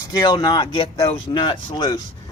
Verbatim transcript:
still not get those nuts loose.